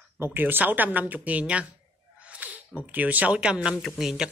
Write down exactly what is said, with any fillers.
một triệu sáu trăm năm mươi nghìn nha. một triệu sáu trăm năm mươi nghìn cho